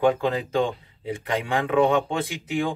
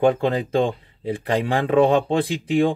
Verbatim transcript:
cual conectó el caimán rojo a positivo